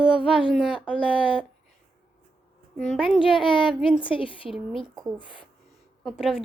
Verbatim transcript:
było ważne, ale będzie więcej filmików o prawdziwych